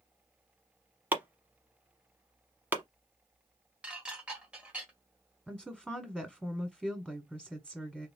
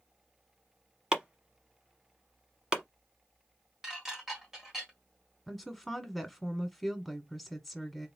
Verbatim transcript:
Until fond of that form of field labor, said Sergei.